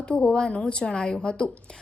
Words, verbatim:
હોવાનું જણાયું હતું।